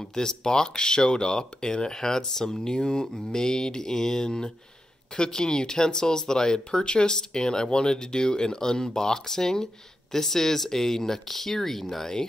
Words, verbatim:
This box showed up and it had some new made in cooking utensils that I had purchased, and I wanted to do an unboxing. This is a Nakiri knife.